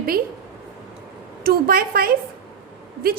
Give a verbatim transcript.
be two by five, which